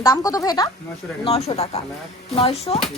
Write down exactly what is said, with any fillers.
দাম কত ভাই এটা? নয়শো টাকা। নয়শো